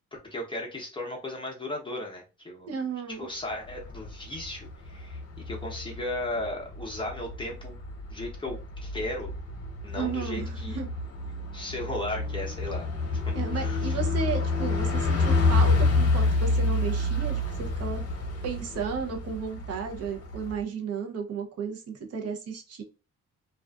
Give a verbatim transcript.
Porque eu quero que se torne uma coisa mais duradoura, né? Que eu, que eu Aham. saia do vício e que eu consiga usar meu tempo do jeito que eu quero, não do Uhum. jeito que o celular quer, sei lá. É, mas e você, tipo, você sentiu falta enquanto você não mexia? Tipo, você ficava pensando ou com vontade ou ou imaginando alguma coisa, assim, que você estaria assistindo?